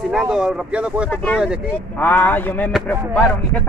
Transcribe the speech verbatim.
Rapeando con estos brothers de aquí. Ah, yo me, me preocuparon. ¿Y qué